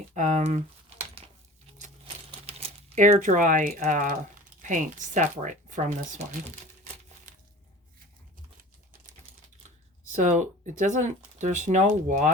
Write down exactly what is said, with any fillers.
um, air dry uh, paint separate from this one. So it doesn't, there's no water.